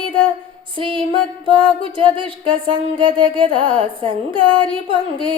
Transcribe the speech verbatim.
Shrimad ഭാഗുചതുഷ്ക സംഗത ഗദാ സംഗാരി പങ്കേ